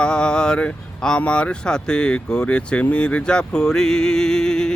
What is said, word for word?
আর আমার সাথে করেছে মীর জাফরি।